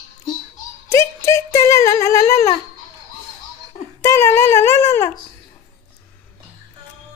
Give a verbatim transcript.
Ta la la la la la la. Ta la la la la la la.